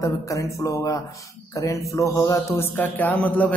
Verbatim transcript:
तब current flow होगा। Current flow होगा तो इसका क्या मतलब है